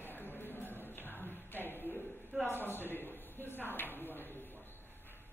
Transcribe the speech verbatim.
Thank you. Who else wants to do one? Who's got one you want to do for us?